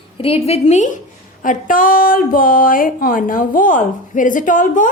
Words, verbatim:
Read with me. A tall boy on a wall. Where is a tall boy?